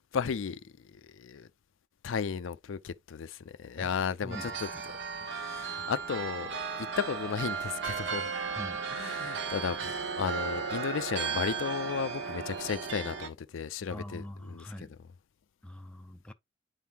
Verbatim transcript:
ぱりタイのプーケットですね。いやーでもちょっとあと行ったことないんですけど、ただあのインドネシアのバリ島は僕めちゃくちゃ行きたいなと思ってて調べてるんですけど、